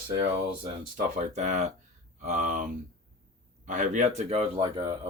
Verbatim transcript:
sales and stuff like that. Um, I have yet to go to like a,